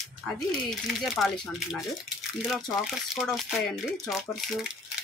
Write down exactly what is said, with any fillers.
అది GJ polish అంటున్నారు. ఇందులో చాకర్స్ కూడా వస్తాయండి. చాకర్స్